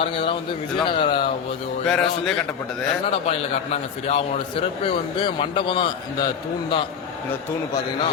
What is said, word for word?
பாருங்க, இதெல்லாம் வந்து விஜயநகர பேரரசுலேயே கட்டப்பட்டது. கன்னட பாணியில் கட்டினாங்க. சரி, அவங்களோட சிறப்பே வந்து மண்டபம் தான், இந்த தூண் தான். இந்த தூண் பார்த்தீங்கன்னா